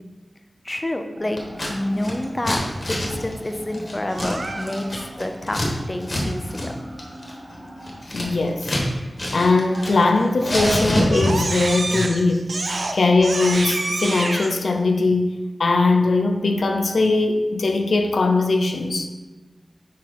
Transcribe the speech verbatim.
True, like knowing that the distance isn't forever makes the tough days easier. Yes, and planning the future is where to live. Career goals, financial stability, and you know becomes a delicate conversations.